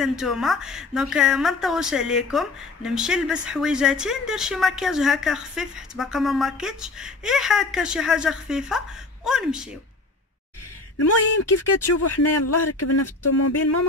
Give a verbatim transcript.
نتوما. دونك ما نطولش عليكم، نمشي نلبس حويجاتي، ندير شي مكياج هكا خفيف حيت باقا ما ماكيتش، اي هكا شي حاجه خفيفه ونمشيو. المهم كيف كتشوفوا حنايا الله ركبنا في الطوموبيل، ماما